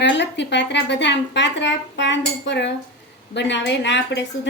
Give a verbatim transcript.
અલગથી પાત્રા બધા આમ પાત્રા પાંદ ઉપર બનાવે ને આપણે સુધા